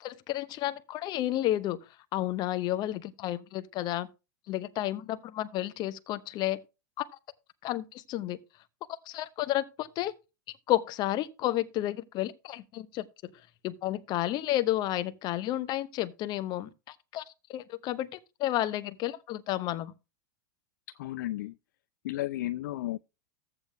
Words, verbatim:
తిరస్కరించడానికి కూడా ఏం లేదు. అవునా! అయ్యో! వాళ్ళ దగ్గర టైం లేదు కదా! వాళ్ళ దగ్గర టైం ఉన్నప్పుడు మనం వెళ్లి చేసుకోవచ్చులే అన్నట్టుగా కనిపిస్తుంది. ఒక్కొక్కసారి కుదరకపోతే ఇంకొకసారి ఇంకో వ్యక్తి దగ్గరికి వెళ్లి ప్రయత్నించొచ్చు. ఇప్పుడు ఆయనకి ఖాళీ లేదు. ఆయనకి ఖాళీ ఉంటే ఆయన చెప్తునేమో. ఆయనకి ఖాళీ లేదు కాబట్టి వేరే వాళ్ళ దగ్గరికెళ్లి అడుగుతాం మనం. అవునండి. ఇలాగ ఎన్నో